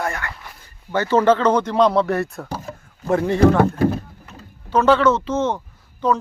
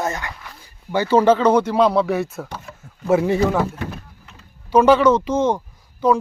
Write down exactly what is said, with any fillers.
बाई तोंडाकडे होती मामा ब्यायचं बरणी घेऊन आले तोंडाकडे हो तू